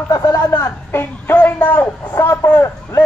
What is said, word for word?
kasalanan. Enjoy now, suffer